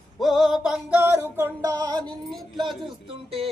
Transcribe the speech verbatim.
ఓ బంగారు కొండ నిన్నిట్లా చూస్తుంటే